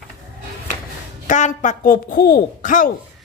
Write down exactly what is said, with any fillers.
การประกบคู่เข้า